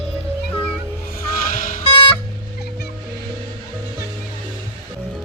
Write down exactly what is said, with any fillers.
(no speech)